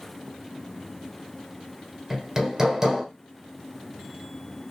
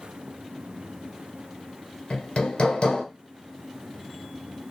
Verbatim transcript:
(no speech)